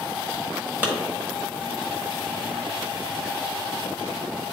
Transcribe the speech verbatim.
(no speech)